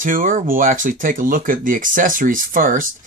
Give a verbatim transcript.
tour. We'll actually take a look at the accessories first.